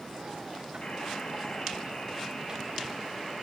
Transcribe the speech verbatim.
(no speech)